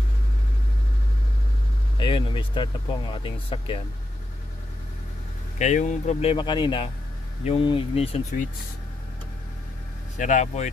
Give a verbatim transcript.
Ayun, may start na po ang ating sasakyan. Kaya yung problema kanina, yung ignition switch, sira po ito.